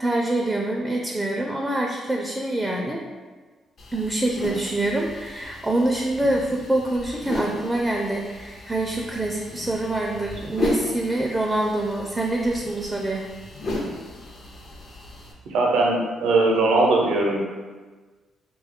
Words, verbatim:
tercih ediyor muyum? Etmiyorum ama erkekler için iyi yani. Bu şekilde düşünüyorum. Onun dışında futbol konuşurken aklıma geldi. Hani şu klasik bir soru vardır. Messi mi, Ronaldo mu? Sen ne diyorsun bu soruya? Ya ben e, Ronaldo diyorum.